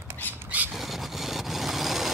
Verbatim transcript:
(no speech)